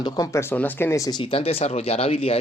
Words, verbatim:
con personas que necesitan desarrollar habilidades